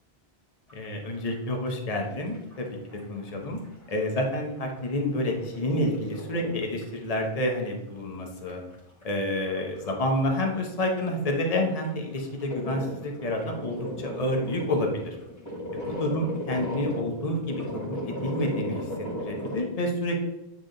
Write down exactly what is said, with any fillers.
Eee, öncelikle hoş geldin. Tabii ki de konuşalım. Eee, zaten partnerin böyle eşiğinle ilgili sürekli eleştirilerde, hani, bulunması, eee, zamanla hem öz saygını zedeleyen hem de ilişkide güvensizlik yaratan oldukça ağır bir yük olabilir. E, bu durum kendini olduğun gibi kabul edilmediğini hissettirebilir ve sürekli